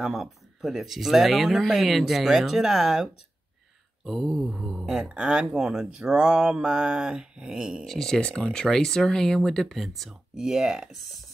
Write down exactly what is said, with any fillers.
I'm going to put it She's flat on the paper, stretch it out. Oh. And I'm going to draw my hand. She's just going to trace her hand with the pencil. Yes.